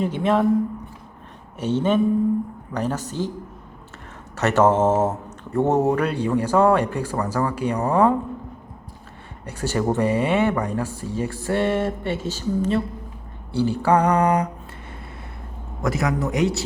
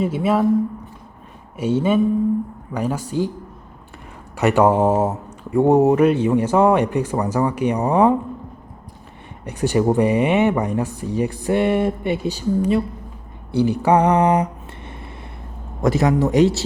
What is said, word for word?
육이면 a는 마이너스 이. 더해더 요거를 이용해서 에프엑스 완성할게요. x제곱에 마이너스 이 엑스 빼기 십육 이니까 어디 갔노? h